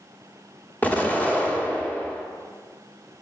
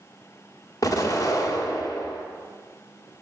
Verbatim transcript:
(no speech)